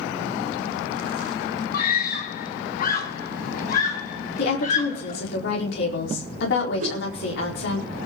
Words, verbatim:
The appetites of the writing tables, about which Alexei Alexandrovich